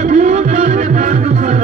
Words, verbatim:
(no speech)